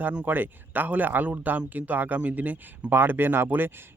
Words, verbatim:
ধারণ করে তাহলে আলুর দাম কিন্তু আগামী দিনে বাড়বে না বলে